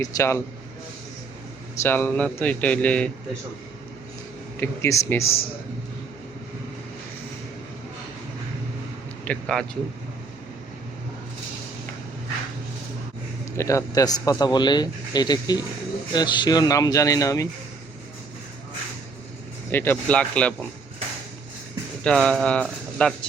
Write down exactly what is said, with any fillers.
চাল চাল না তো এটা হইলে এটা কিশমিশ, এটা কাজু, এটা তেজপাতা বলে। এটা কি শিওর নাম জানি না আমি। এটা ব্ল্যাক লেমন, এটা দারচিনি।